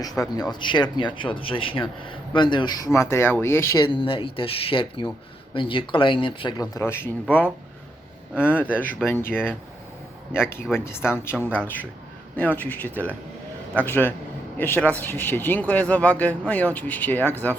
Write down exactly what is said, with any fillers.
Już pewnie od sierpnia czy od września będą już materiały jesienne i też w sierpniu będzie kolejny przegląd roślin, bo y, też będzie jaki będzie stan, ciąg dalszy. No i oczywiście tyle. Także jeszcze raz oczywiście dziękuję za uwagę. No i oczywiście jak zawsze